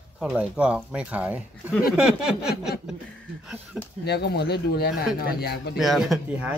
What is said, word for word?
เท่าไหร่ก็ไม่ขายแล้วก็หมดฤดูแล้วนะนอนอยากมาดูที่หา